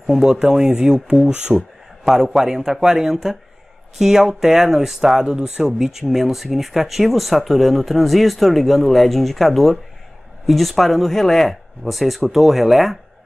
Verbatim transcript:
com o botão envio pulso para o quarenta quarenta, que alterna o estado do seu bit menos significativo, saturando o transistor, ligando o L E D indicador e disparando o relé. Você escutou o relé?